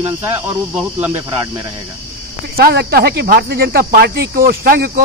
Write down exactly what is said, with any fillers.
मंशा है और वो बहुत लंबे फराड में रहेगा। ऐसा लगता है कि भारतीय जनता पार्टी को, संघ को